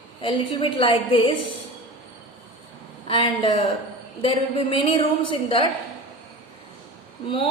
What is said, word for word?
a little bit like this, and uh, there will be many rooms in that. More